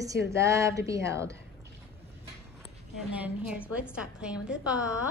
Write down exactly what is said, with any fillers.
Who love to be held. And then here's Woodstock playing with his ball.